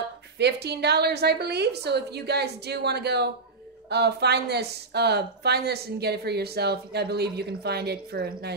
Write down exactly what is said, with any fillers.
fifteen dollars, I believe. So if you guys do want to go uh, find this, uh, find this and get it for yourself, I believe you can find it for a nice